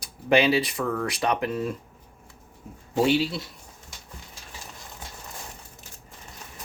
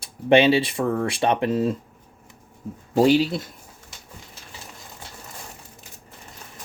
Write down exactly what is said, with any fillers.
bandage for stopping bleeding.